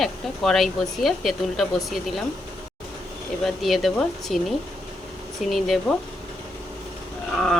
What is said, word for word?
একটা কড়াই বসিয়ে তেঁতুলটা বসিয়ে দিলাম। এবার দিয়ে দেব চিনি, চিনি দেব আর